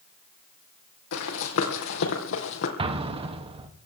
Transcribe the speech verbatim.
(no speech)